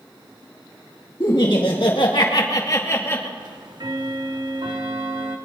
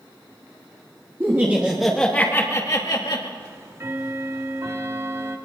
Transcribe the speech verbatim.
(no speech)